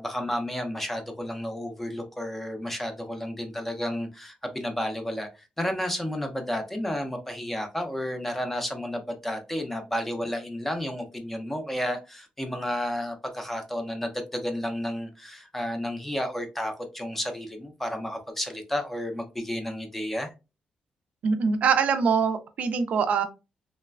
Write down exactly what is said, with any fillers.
Baka mamaya masyado ko lang na-o-overlook or masyado ko lang din talagang, ah, binabalewala. Naranasan mo na ba dati na mapahiya ka or naranasan mo na ba dati na balewalain lang yung opinyon mo kaya may mga pagkakataon na nadagdagan lang ng, ah, ng hiya or takot yung sarili mo para makapagsalita or magbigay ng ideya? Mm. Ah, alam mo feeling ko, ah